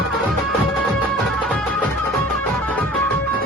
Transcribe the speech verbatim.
(no speech)